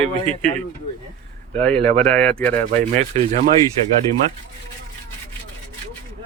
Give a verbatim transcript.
એટલે બધા અત્યારે ભાઈ મહેફિલ જમાવી છે ગાડીમાં.